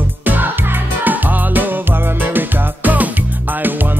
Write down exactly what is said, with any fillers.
all over America. Come, I want